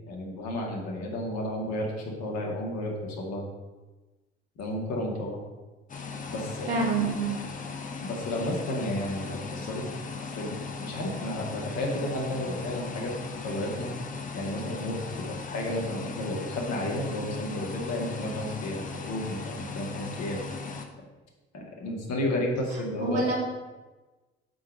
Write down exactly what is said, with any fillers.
يعني مبهمة عن البني آدم ولا عمره يعرف يشوفها ولا هيبقى عمره يقدر يوصل لها. ده منكر ومطاع. بس فعلا. بس لو ناس تانية يعني اتأثروا في مش عارف، أنا بتخيل كده حتى لو بتكلم عن حاجة في طبيعتنا. يعني مثلا في في حاجة مثلا إحنا لو خدنا عليها اللي هو مثلا بروتيلا يعني كمان نسيان بروتين كمان نسيان. سيناريو غريب بس اللي هو هو لو